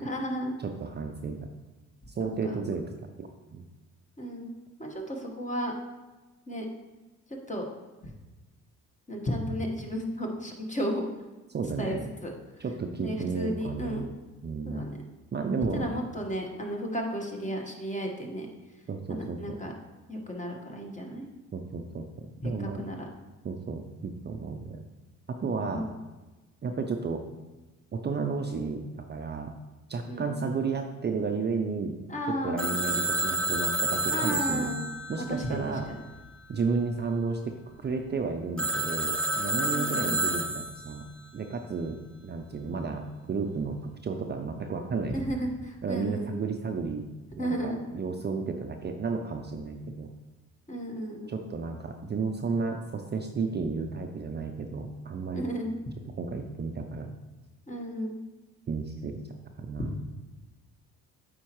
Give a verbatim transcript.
ちょっと反省だ。想定とずれてたってこと。うん。まあちょっとそこは、ね、ちょっと、ちゃんとね、自分の心境を伝えつつ、ね、ちょっと聞いてみようかな。ね、普通に、うん。そうだね。まあでも。そしたらもっとね、あの深く知り合、知り合えてね、そうそうそうそう、なんか良くなるからいいんじゃない？そうそうそうそう。せっかくなら。そうそう、いいと思うんだよ。あとは、やっぱりちょっと大人同士だから、若干探り合ってるがゆえに、ちょっと ライン がぎこちなくなっただけかもしれない。もしかしたら、自分に賛同してくれてはいるんだけど、ななにんくらいのグループだとさ、で、かつ、なんていうの、まだグループの特徴とか全くわかんない。だからみんな探り探り、なんか様子を見てただけなのかもしれないけど、ちょっとなんか、自分そんな率先して意見言うタイプじゃないけど、あんまりちょっと今回言ってみたから、気にしすぎちゃったかな。